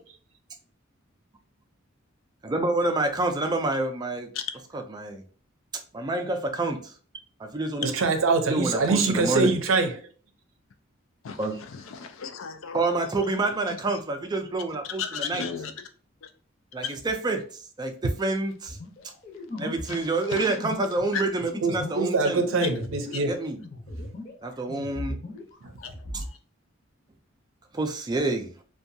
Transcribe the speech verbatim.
I remember one of my accounts. I remember my my what's it called my my Minecraft account. My videos on. Just try it out. At least, at least you can say you tried. But, oh my Toby Madman account. My videos blow when I post in the night. Like it's different. Like different. Everything. Every account has their own rhythm. Everything has their own. It's a good time. Basically, you get me. Have their own. Post, yeah.